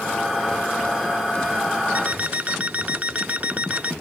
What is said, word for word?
(no speech)